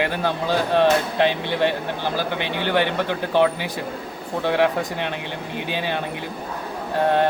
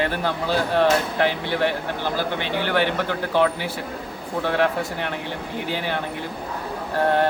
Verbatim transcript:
അതായത് നമ്മൾ ടൈമിൽ നമ്മളിപ്പോൾ വെന്യൂവിൽ വരുമ്പോൾ തൊട്ട് കോർഡിനേഷൻ ഫോട്ടോഗ്രാഫേഴ്സിനെ ആണെങ്കിലും മീഡിയനെ ആണെങ്കിലും